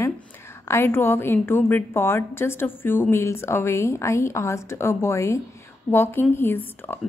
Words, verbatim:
I drove into Bridport, just a few miles away. I asked a boy walking his